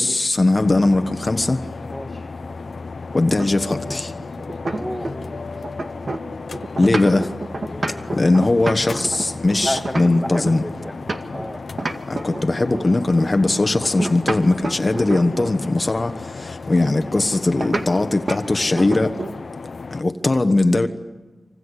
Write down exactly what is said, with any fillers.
بص انا هبدأ انا من رقم خمسة واديها لجيف هاردي. ليه بقى؟ لان هو شخص مش منتظم. انا كنت بحبه، كلنا كنا بنحبه، بس هو شخص مش منتظم، ما كانش قادر ينتظم في المصارعة. ويعني قصة التعاطي بتاعته الشهيرة، يعني واطرد من الدوري